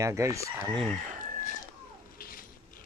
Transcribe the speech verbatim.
Ya guys, angin.